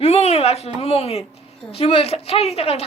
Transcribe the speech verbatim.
유목민 맞죠? 유목민. 응. 집을 차기 시작한